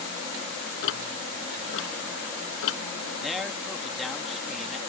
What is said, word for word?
There, we'll be downstream at